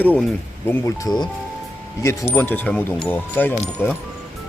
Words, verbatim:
새로운 롱볼트, 이게 두 번째 잘못 온 거. 사이즈 한번 볼까요?